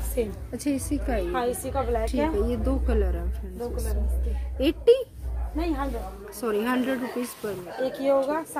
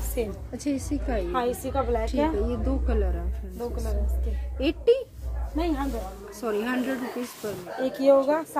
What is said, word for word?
Same. अच्छा इसी का ही? हाँ इसी का ब्लैक है। ये दो कलर है, दो कलर है इसके। एट्टी नहीं hundred, sorry hundred rupees per. एक ये होगा